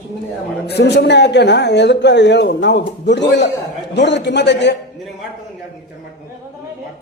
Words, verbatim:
ಸುಮ್ ಸುಮ್ನೆ ಹಾಕೋಣ ಎದಕ್ಕ ಹೇಳು ನಾವು ದುಡ್ದಿಲ್ಲ ದುಡ್ದ್ರ ಕಿಮ್ಮತ್ ಐತಿ.